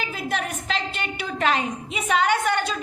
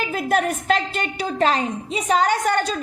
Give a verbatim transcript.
with the respected to time। ये सारा सारा जो